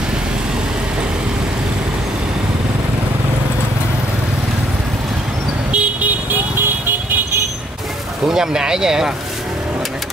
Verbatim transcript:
Củ nhâm nãy nha. À.